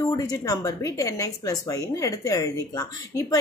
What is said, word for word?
Two digit number B ten X plus ஒய்ன்னு எடுத்து எழுதிக்கலாம். இப்போ